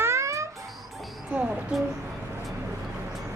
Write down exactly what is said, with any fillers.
Thank you.